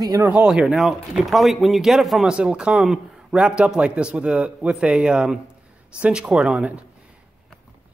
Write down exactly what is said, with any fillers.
the inner hull here. Now, you probably, when you get it from us, it'll come wrapped up like this with a with a um, cinch cord on it.